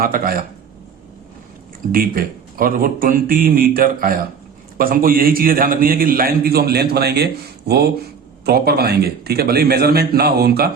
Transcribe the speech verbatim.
यहाँ तक आया डी पे और वो ट्वेंटी मीटर आया। बस हमको यही चीजें ध्यान रखनी है कि लाइन की जो हम लेंथ बनाएंगे वो प्रॉपर बनाएंगे, ठीक है, भले ही मेजरमेंट ना हो उनका,